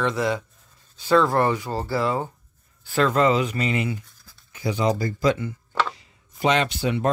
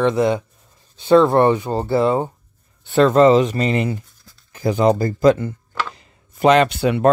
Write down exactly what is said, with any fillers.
where the servos will go. Servos meaning because I'll be putting flaps and bar